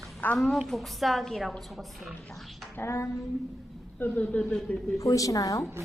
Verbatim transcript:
안무 복사기라고 적었습니다. 짜란. 보이시나요?